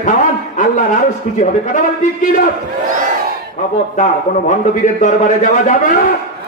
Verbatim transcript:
খাওয়ান, আল্লাহর আরশ খুশি হবে। কথা বল ঠিক কি না? খবরদার কোন ভণ্ডপীরের দরবারে যাওয়া যাবে না।